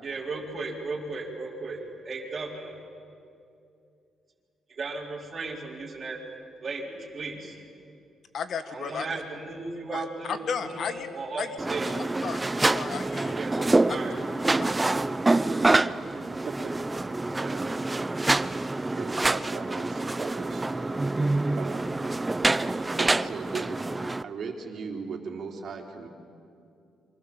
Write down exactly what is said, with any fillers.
Yeah, real quick, real quick, real quick. Hey, Governor, you gotta refrain from using that language, please. I got you, I brother. I have to move you out the I'm done. I use I use I read to you what the Most High commanded.